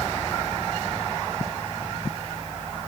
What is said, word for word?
(no speech)